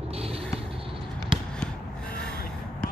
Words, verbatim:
(no speech)